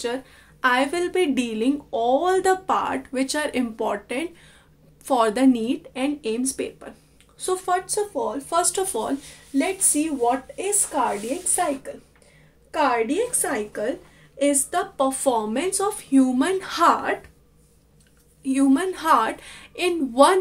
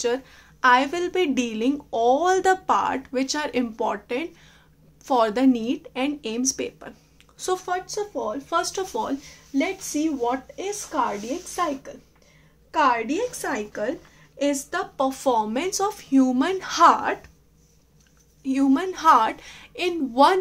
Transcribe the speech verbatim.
I will be dealing all the part which are important for the NEET and AIIMS paper. So first of all, first of all, let's see what is cardiac cycle. Cardiac cycle is the performance of human heart, human heart in one